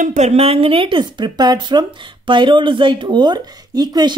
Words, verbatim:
Permanganate is prepared from pyrolusite ore. Equation